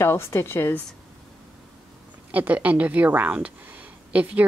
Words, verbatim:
shell stitches at the end of your round. If you're